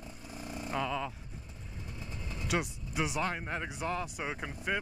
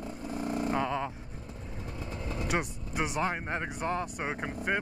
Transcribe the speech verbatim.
uh, just design that exhaust so it can fit